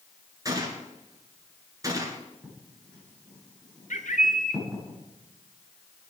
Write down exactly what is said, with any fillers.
(no speech)